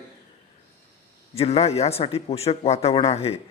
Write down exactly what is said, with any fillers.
जिल्हा यासाठी पोषक वातावरण आहे